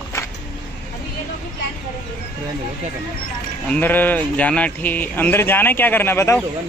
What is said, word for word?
अंदर जाना ठीक, अंदर जाना है, क्या करना है बताओ।